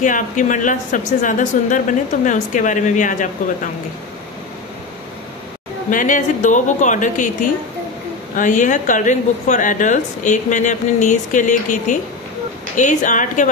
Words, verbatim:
कि आपकी मंडला सबसे ज़्यादा सुंदर बने, तो मैं उसके बारे में भी आज आपको बताऊंगी। मैंने ऐसी दो बुक ऑर्डर की थी। ये है कलरिंग बुक फॉर एडल्ट्स, एक मैंने अपनी नीज के लिए की थी। एज आर्ट के